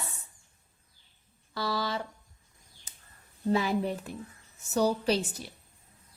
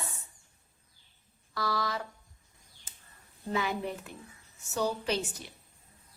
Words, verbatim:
are man-made things. So paste here.